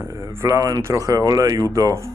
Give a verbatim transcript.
Wlałem trochę oleju do